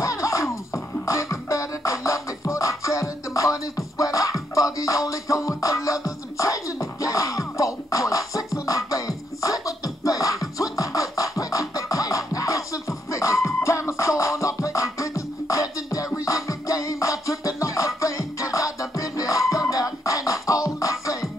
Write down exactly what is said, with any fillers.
Getting better, they love me for the cheddar, the money, the sweater. Buggy only come with the leathers. I'm changing the game. four point six on the range. Sick with the face. Switching whips, picking the paint. Ambitions for figures. Cameras on, I'm taking pictures. Legendary in the game. Not tripping off the fame. Cause I done been there, done that, and it's all the same.